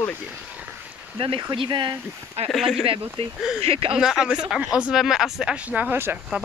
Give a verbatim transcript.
lidi. Velmi chodivé a ladivé boty. No a my se ozveme asi až nahoře.